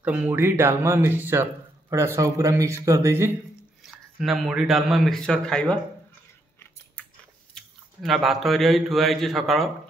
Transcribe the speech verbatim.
तो मुढ़ी डालमा मिक्सचर बड़ा सब पूरा मिक्स कर दे ना मुढ़ी डालमा मिक्सचर खाइबा ना भात एरिया थुआई सकाळ